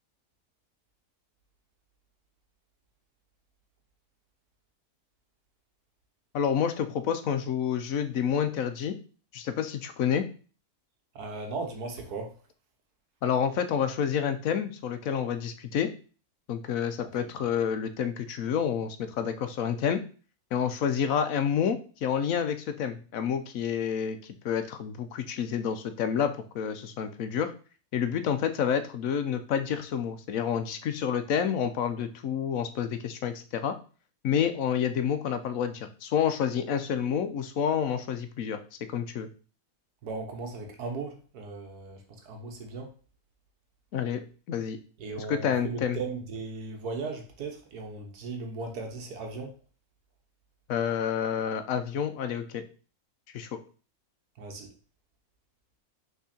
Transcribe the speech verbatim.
Alors moi, je te propose qu'on joue au jeu des mots interdits. Je sais pas si tu connais. Euh, non, dis-moi, c'est quoi? Alors en fait, on va choisir un thème sur lequel on va discuter. Donc euh, ça peut être euh, le thème que tu veux. On se mettra d'accord sur un thème et on choisira un mot qui est en lien avec ce thème. Un mot qui est qui peut être beaucoup utilisé dans ce thème-là pour que ce soit un peu dur. Et le but en fait, ça va être de ne pas dire ce mot. C'est-à-dire on discute sur le thème, on parle de tout, on se pose des questions, et cetera. Mais on- il y a des mots qu'on n'a pas le droit de dire. Soit on choisit un seul mot, ou soit on en choisit plusieurs. C'est comme tu veux. Bah, on commence avec un mot. Euh, je pense qu'un mot, c'est bien. Allez, vas-y. Et Est-ce que tu as on un fait le thème? thème des voyages, peut-être. Et on dit le mot interdit, c'est avion. Euh, avion, allez, ok. Je suis chaud. Vas-y.